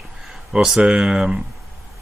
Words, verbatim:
או ש...